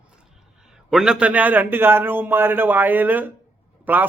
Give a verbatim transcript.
ഉടനെ തന്നെ ആ രണ്ട് കാരണവന്മാരുടെ വായിൽ